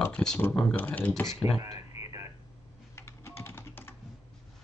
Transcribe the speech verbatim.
Okay, so we're going to go ahead and disconnect.